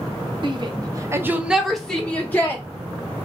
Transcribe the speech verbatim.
Leaving, and you'll never see me again.